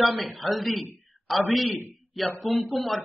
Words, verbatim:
में हल्दी, अबीर या कुमकुम और